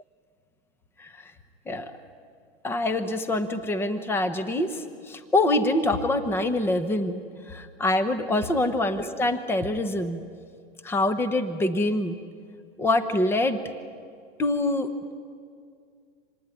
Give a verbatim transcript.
Yeah. I would just want to prevent tragedies. Oh, we didn't talk about nine eleven. I would also want to understand terrorism. How did it begin? What led to